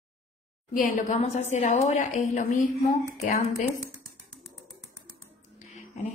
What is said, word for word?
Bien, lo que vamos a hacer ahora es lo mismo que antes.